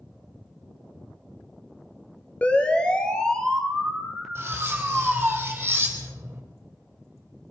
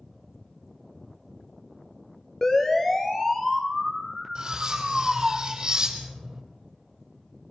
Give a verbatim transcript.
(no speech)